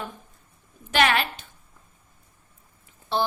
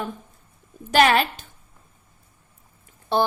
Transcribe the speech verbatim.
that